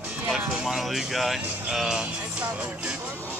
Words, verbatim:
Yeah. Like the minor league guy. Uh,